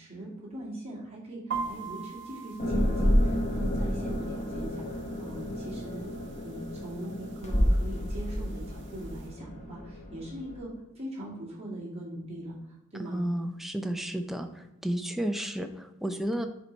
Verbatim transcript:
不断线还可以来维持继续前进。那在现有条件下，呃，其实嗯，从一个可以接受的角度来想的话，也是一个非常不错的一个努力了，对吗？嗯，是的，是的，的确是。我觉得